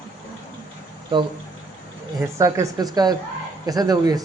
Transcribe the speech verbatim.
तो हिस्सा किस किस का कैसे दोगी?